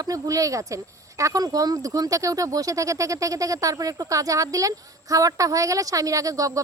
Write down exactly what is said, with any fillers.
আপনি ভুলেই গেছেন। এখন ঘুম ঘুম থেকে উঠে বসে থেকে থেকে থেকে থেকে তারপরে একটু কাজে হাত দিলেন, খাবারটা হয়ে গেলে স্বামীর আগে গপ গপ